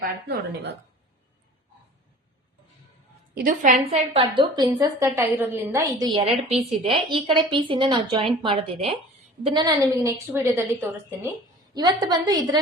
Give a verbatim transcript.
Part ನೋಡೋಣ ಇವಾಗ. ಇದು front side part princess cut ಆಗಿರೋದ್ರಿಂದ ಇದು ಎರಡು ಪೀಸ್ ಇದೆ. ಈ ಕಡೆ ಪೀಸ್ ಇಂದ ನಾವು ಜಾಯಿಂಟ್ ಮಾಡೋದಿದೆ. ಇದನ್ನ ನಾನು ನಿಮಗೆ ನೆಕ್ಸ್ಟ್ ವಿಡಿಯೋದಲ್ಲಿ ತೋರಿಸ್ತೀನಿ. ಇವತ್ತು ಬಂದು ಇದ್ರ